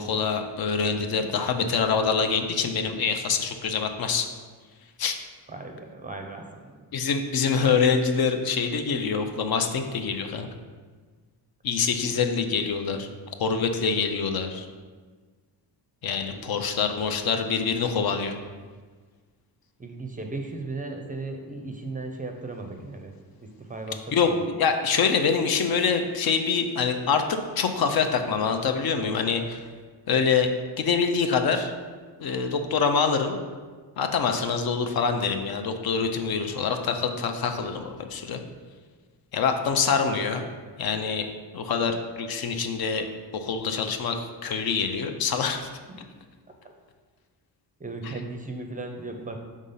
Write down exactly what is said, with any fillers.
Kola öğrendiler. Daha beter arabalarla geldiği için benim E K'sı çok göze batmaz. Vay be, vay be. Bizim bizim öğrenciler şeyde geliyor, okula Mustang'le geliyor kanka. i sekizlerle geliyorlar, Corvette'le geliyorlar. Yani Porsche'lar, Morsche'lar birbirini kovalıyor. İlginç ya. beş yüz bine seni işinden şey yaptıramadık yani. İstifaya bastırdık. Yok ya, şöyle benim işim öyle şey bir hani artık çok kafaya takmam, anlatabiliyor muyum? Hani öyle gidebildiği kadar e, doktoramı alırım. Atamazsınız da olur falan derim yani. Doktor öğretim görevlisi olarak takıl, tak, takılırım orada bir süre. Ya baktım sarmıyor. Yani o kadar lüksün içinde okulda çalışmak köylü geliyor. Salar. Ya kendi işimi falan yapmak.